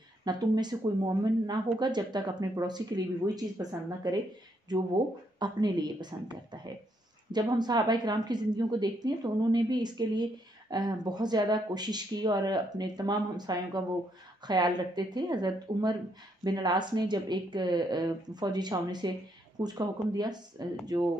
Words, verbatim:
ना तुम में से कोई मोमिन ना होगा जब तक अपने पड़ोसी के लिए भी वही चीज़ पसंद ना करे जो वो अपने लिए पसंद करता है। जब हम सहाबा किराम की ज़िंदगियों को देखते हैं तो उन्होंने भी इसके लिए बहुत ज़्यादा कोशिश की और अपने तमाम हमसायों का वो ख्याल रखते थे। हज़रत उमर बिन अलास ने जब एक फ़ौजी छावनी से कूच का हुक्म दिया, जो